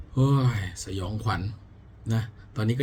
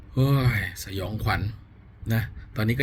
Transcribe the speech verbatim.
โอ้ยสยองขวัญนะตอนนี้ก็